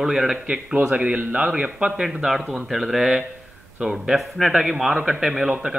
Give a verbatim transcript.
ಏಳು ಎರಡಕ್ಕೆ ಕ್ಲೋಸ್ ಆಗಿದೆ. ಎಲ್ಲಾದರೂ ಎಪ್ಪತ್ತೆಂಟು ದಾಟ್ತು ಅಂತ ಹೇಳಿದ್ರೆ ಸೊ ಡೆಫಿನೆಟ್ ಆಗಿ ಮಾರುಕಟ್ಟೆ ಮೇಲೆ ಹೋಗ್ತಕ್ಕಂಥ